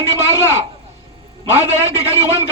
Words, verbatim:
मारला. माझं या ठिकाणी वन